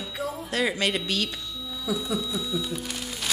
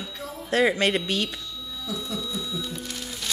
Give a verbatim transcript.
There, it made a beep.